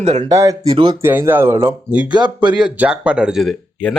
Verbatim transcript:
இந்த ரெண்டாயிரத்தி இருபத்தி ஐந்தாவது வருடம் மிகப்பெரிய ஜாக்பாட் அடிச்சது. என்ன